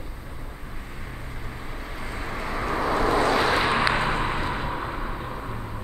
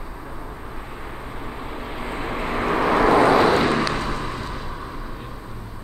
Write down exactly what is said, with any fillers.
(no speech)